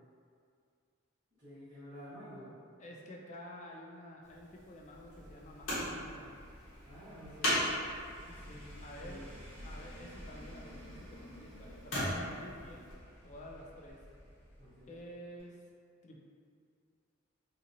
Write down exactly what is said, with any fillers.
¿Qué, qué habla de mango? Es que acá hay, una, hay un tipo de mango que se llama mango. Ah, sí. Sí. A ver, a ver, eso también lo voy a todas las tres. Okay. Es tri